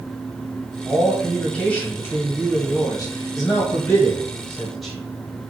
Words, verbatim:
All communication between you and yours is now forbidden, said the chief.